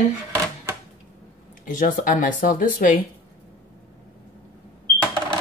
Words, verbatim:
It's just to add my salt this way.